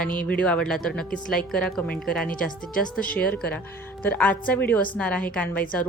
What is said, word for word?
आणि व्हिडिओ आवडला तर नक्कीच लाईक करा, कमेंट करा आणि जास्तीत जास्त शेअर करा. तर आजचा व्हिडिओ असणार आहे कानबाईचा